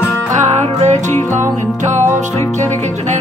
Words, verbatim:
Reggie, long and tall, sleeps in a kitchen.